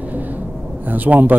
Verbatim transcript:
There's one boat